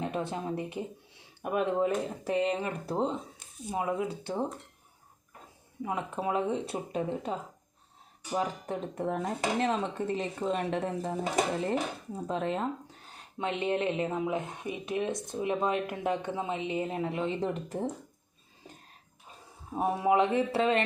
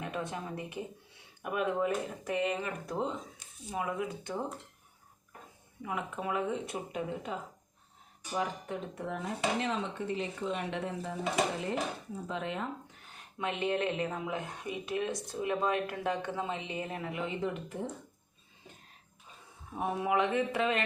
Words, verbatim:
കേട്ടോ ചമ്മന്തിക്ക്. അപ്പോൾ അതുപോലെ തേങ്ങ എടുത്തു, മുളക് എടുത്തു, ഉണക്കമുളക് ചുട്ടത് കേട്ടോ, വറുത്തെടുത്തതാണ്. പിന്നെ നമുക്ക് ഇതിലേക്ക് വേണ്ടത് എന്താണെന്ന് വെച്ചാൽ ഞാൻ പറയാം, മല്ലിയിലയല്ലേ, നമ്മൾ വീട്ടിൽ സുലഭമായിട്ടുണ്ടാക്കുന്ന മല്ലിയിലയാണല്ലോ, ഇതെടുത്ത്. മുളക് ഇത്ര